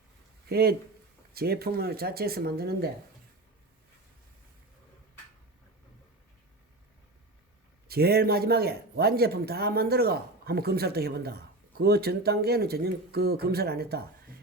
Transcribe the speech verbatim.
그 제품을 자체에서 만드는데 제일 마지막에 완제품 다 만들어가 한번 검사를 또 해본다. 그 전 단계는 전혀 그 검사를 안 했다.